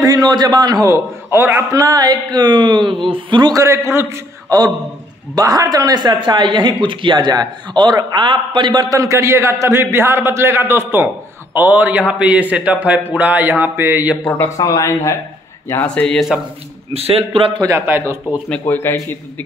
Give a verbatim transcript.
भी नौजवान हो और अपना एक शुरू करे कुछ और बाहर जाने से अच्छा है यही कुछ किया जाए। और आप परिवर्तन करिएगा तभी बिहार बदलेगा दोस्तों। और यहाँ पे ये सेटअप है पूरा, यहाँ पे ये प्रोडक्शन लाइन है, यहाँ से ये सब सेल तुरंत हो जाता है दोस्तों, उसमें कोई कहे कि